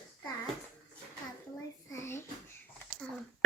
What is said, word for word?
Start. How do I say? Um.